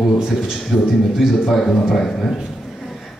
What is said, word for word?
се впечатли от името и затова и го направихме.